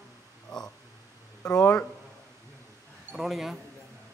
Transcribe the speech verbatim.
role റോളിങ്ങാ